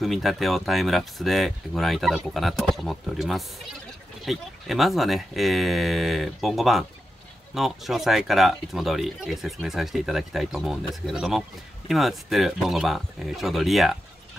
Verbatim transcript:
組み立てをタイムラプスでご覧いただこうかなと思っております。はい。えまずはね、えー、ボンゴ版の詳細からいつも通り、えー、説明させていただきたいと思うんですけれども、今映ってるボンゴ版、えー、ちょうどリア